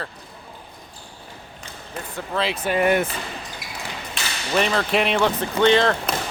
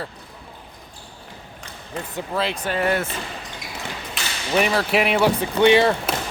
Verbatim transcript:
This is the brakes as William or Kenny looks to clear.